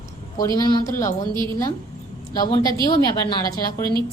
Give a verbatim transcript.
পরিমাণ মতো লবণ দিয়ে দিলাম। লবণটা দিয়েও আমি আবার নাড়াচাড়া করে নিচ্ছি।